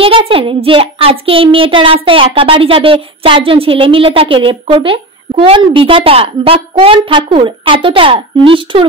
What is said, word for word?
গেছেন যে আজকে এই মেয়েটা রাস্তায় একা বাড়ি যাবে, চারজন ছেলে মিলে তাকে রেপ করবে? কোন বিধাতা বা কোন ঠাকুর এতটা নিষ্ঠুর